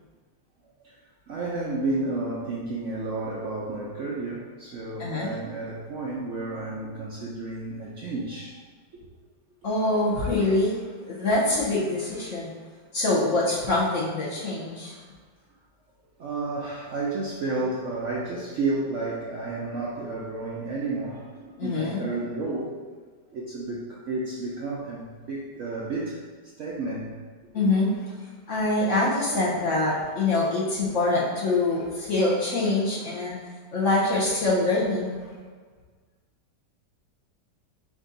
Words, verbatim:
I have been uh, thinking a lot about my career, so Uh-huh. I'm at a point where I'm considering a change. Oh, really? That's a big decision. So, what's prompting the change? Uh, I just felt uh, I just feel like I am not uh, growing anymore in my Mm-hmm. current role. It's a big, it's become a bit, a bit stagnant. Mm-hmm. I understand that, you know, it's important to feel change and like you're still learning.